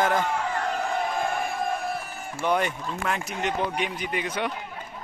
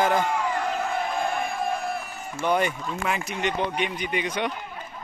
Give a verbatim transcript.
ल रुङमाङ टिमले गेम जितेको छ।